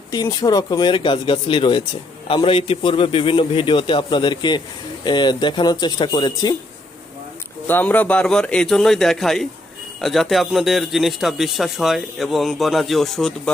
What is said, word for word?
তিনশো রকমের গাছগাছালি রয়েছে। আমরা ইতিপূর্বে বিভিন্ন ভিডিওতে আপনাদেরকে দেখানোর চেষ্টা করেছি। তো আমরা বারবার এই জন্যই দেখাই যাতে আপনাদের জিনিসটা বিশ্বাস হয় এবং বনাজি ওষুধ বা